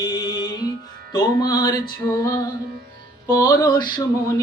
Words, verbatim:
তোমার ছোঁয়ার পরশমণি।